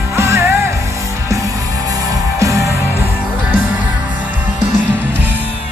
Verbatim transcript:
(no speech)